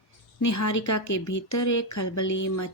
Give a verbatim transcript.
निहारिका के भीतर एक खलबली मच